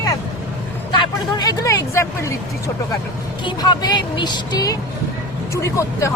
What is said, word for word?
তারপরে ধরুন এগুলো এক্সাম্পল দিচ্ছি ছোটখাটো, কিভাবে মিষ্টি চুরি করতে হয়।